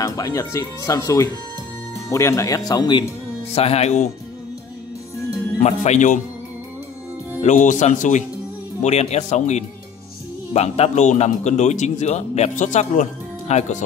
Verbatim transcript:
Hàng bãi Nhật xịn Sansui, model là S sáu nghìn, size hai U, mặt phay nhôm, logo Sansui, model S sáu nghìn, bảng táp lô nằm cân đối chính giữa, đẹp xuất sắc luôn, hai cửa sổ